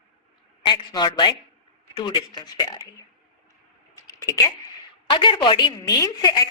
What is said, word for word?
X not by two distance पे आ रही है, ठीक है। अगर बॉडी मेन से एक्स